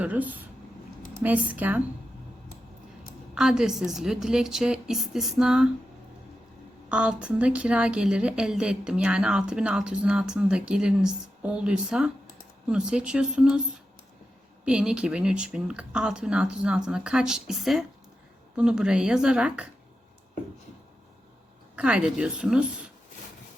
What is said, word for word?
Mesken, adres yazılıyor. Dilekçe, istisna altında kira geliri elde ettim. Yani altı bin altı yüzün altında geliriniz olduysa bunu seçiyorsunuz. bin, iki bin, üç bin, altı bin altı yüzün altında kaç ise bunu buraya yazarak kaydediyorsunuz.